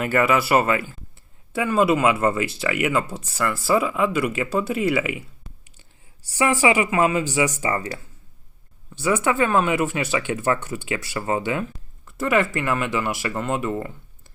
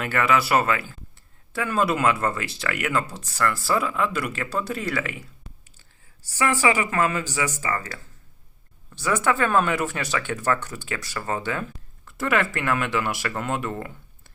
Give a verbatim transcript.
garażowej. Ten moduł ma dwa wyjścia, jedno pod sensor, a drugie pod relay. Sensor mamy w zestawie. W zestawie mamy również takie dwa krótkie przewody, które wpinamy do naszego modułu.